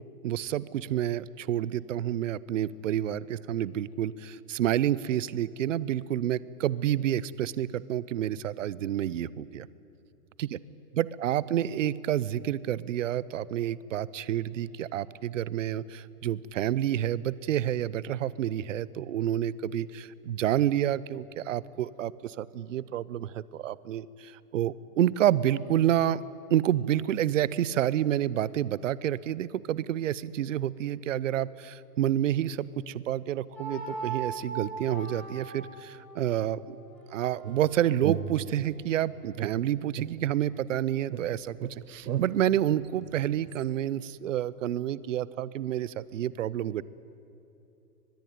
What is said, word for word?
वो सब कुछ मैं छोड़ देता हूँ। मैं अपने परिवार के सामने बिल्कुल स्माइलिंग फेस लेके ना बिल्कुल मैं कभी भी एक्सप्रेस नहीं करता हूँ कि मेरे साथ आज दिन में ये हो गया। ठीक है। बट आपने एक का ज़िक्र कर दिया, तो आपने एक बात छेड़ दी कि आपके घर में जो फैमिली है, बच्चे हैं या बेटर हाल्फ मेरी है, तो उन्होंने कभी जान लिया क्योंकि आपको आपके साथ ये प्रॉब्लम है, तो आपने ओ उनका बिल्कुल ना उनको बिल्कुल एग्ज़ैक्टली सारी मैंने बातें बता के रखी। देखो, कभी-कभी ऐसी चीज़ें होती है कि अगर आप मन में ही सब कुछ छुपा के रखोगे, तो कहीं ऐसी गलतियाँ हो जाती है फिर अ आ, बहुत सारे लोग पूछते हैं कि आप फैमिली पूछेगी कि हमें पता नहीं है, तो ऐसा कुछ है। बट मैंने उनको पहले ही कन्विंस कन्वे किया था कि मेरे साथ ये प्रॉब्लम